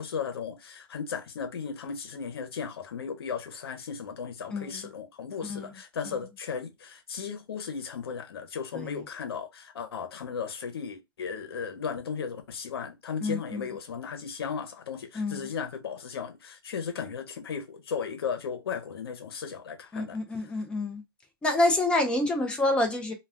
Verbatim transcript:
是那种很崭新的，毕竟他们几十年前是建好，他没有必要去翻新什么东西，只要可以使用，很务实的，但是却几乎是一尘不染的，就是说没有看到啊、呃、他们的随地呃乱扔东西的这种习惯，他们街上也没有什么垃圾箱啊啥东西，这是依然可以保持这样，确实感觉挺佩服。作为一个就外国人那种视角来看的，嗯嗯嗯嗯嗯。那那现在您这么说了，就是